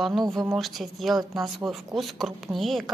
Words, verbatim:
Ну, вы можете сделать на свой вкус крупнее.